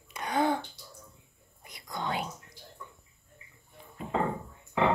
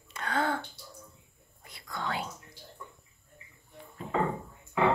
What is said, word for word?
Where are you going?